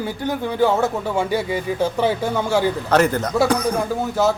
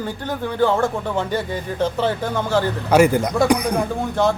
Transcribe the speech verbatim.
നെറ്റിലും സിമെന്റും അവിടെ കൊണ്ട് വണ്ടിയെ കയറ്റിയിട്ട് എത്ര ഇട്ടെന്ന് നമുക്ക് അറിയത്തില്ല അറിയത്തില്ല ഇവിടെ കൊണ്ട് രണ്ട് മൂന്ന് ചാക്ക്